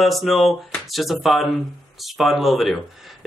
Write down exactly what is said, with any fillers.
Let us know. It's just a fun, fun little video.